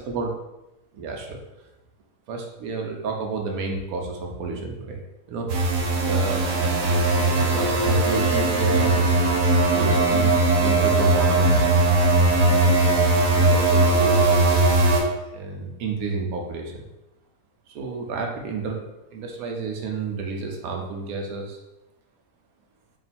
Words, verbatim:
About yeah, sure. First, we have to talk about the main causes of pollution today. You know, uh, and increasing population. So, rapid inter- industrialization releases harmful gases,